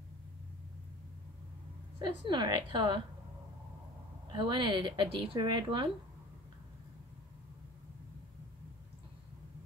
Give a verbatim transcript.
So it's an alright color. I wanted a deeper red one.